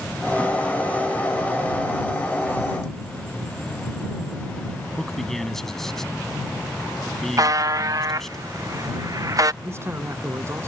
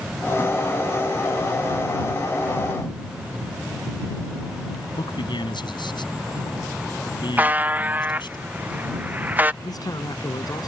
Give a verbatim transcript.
Hook began as a decision. These kind of afterwards also